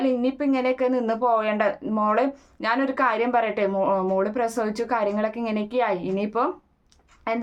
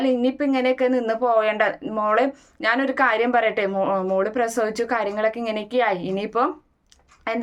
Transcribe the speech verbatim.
ഇനിയിപ്പോൾ ഇങ്ങനെയൊക്കെ നിന്ന് പോകേണ്ട മോള്. ഞാനൊരു കാര്യം പറയട്ടെ, മോ മോള് പ്രസവിച്ചു കാര്യങ്ങളൊക്കെ ഇങ്ങനെയൊക്കെയായി. ഇനിയിപ്പോൾ